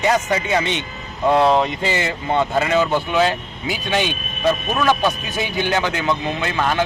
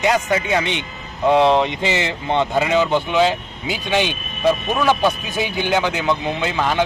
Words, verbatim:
त्याचसाठी आम्ही इथे धरण्यावर बसलो आहे. मीच नाही तर पूर्ण पस्तीसही जिल्ह्यामध्ये, मग मुंबई महानगर